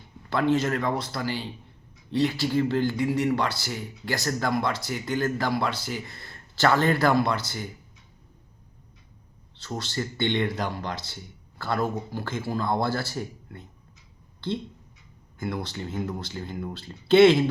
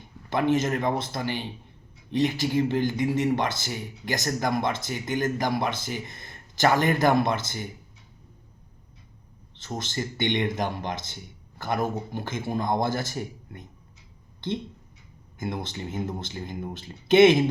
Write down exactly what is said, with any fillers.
পানীয় জলের ব্যবস্থা নেই, ইলেকট্রিক বিল দিন দিন বাড়ছে, গ্যাসের দাম বাড়ছে, তেলের দাম বাড়ছে, চালের দাম বাড়ছে, সর্ষের তেলের দাম বাড়ছে। কারো মুখে কোনো আওয়াজ আছে? নেই। কি হিন্দু মুসলিম হিন্দু মুসলিম হিন্দু মুসলিম কে হিন্দু